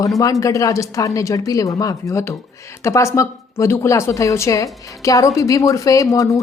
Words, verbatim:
હનુમાનગઢ રાજસ્થાનને ઝડપી લેવામાં આવ્યો હતો. તપાસમાં વધુ ખુલાસો થયો છે કે આરોપી ભીમ ઉર્ફે મોનુ